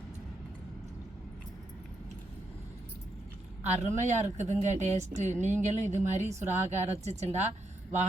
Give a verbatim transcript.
அருமையாக இருக்குதுங்க டேஸ்ட்டு. நீங்களும் இது மாதிரி சுறாக கிடச்சிச்சுண்டா